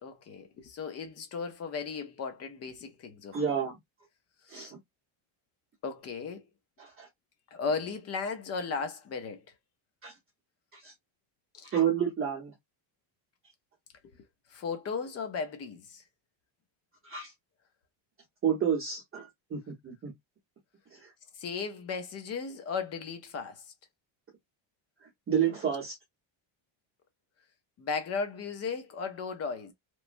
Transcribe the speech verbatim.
Okay, so in store for very important basic things of life. Yeah. Okay, early plans or last minute? Early planned. Photos or memories? Photos. Save messages or delete fast? Delete fast. Background music or no noise?